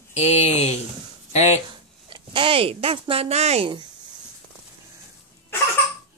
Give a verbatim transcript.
Hey, hey, hey, that's not nice.